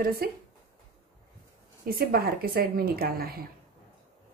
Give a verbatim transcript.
तरह से इसे बाहर के साइड में निकालना है।